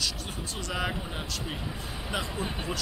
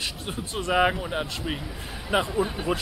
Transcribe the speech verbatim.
sozusagen und ansprechend nach unten rutscht.